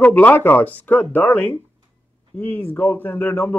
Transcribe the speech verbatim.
Go Blackhawks. Scott Darling. He's goaltender number